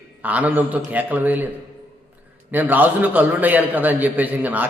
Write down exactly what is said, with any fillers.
ఆనందంతో కేకలు వేయలేదు. నేను రాజును అల్లుండయ్యాను కదా అని చెప్పేసి ఇంకా నా